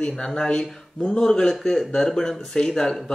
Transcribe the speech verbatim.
இந்நன்னாளில் முன்னோர்களுக்கு தர்ப்பணம் செய்தால்